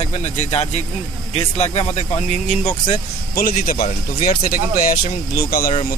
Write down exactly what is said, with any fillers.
থাকবেন না, যে যার যে ড্রেস লাগবে আমাদের ইনবক্সে বলে দিতে পারেন। তো ভিউয়ার্স এটা কিন্তু অ্যাশ এবং ব্লু কালারের মধ্যে